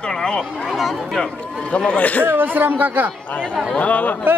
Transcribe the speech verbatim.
Come on, come on, come on. Hey, what's wrong, Kaka?